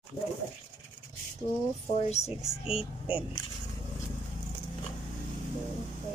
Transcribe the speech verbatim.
two, four, six, eight, ten.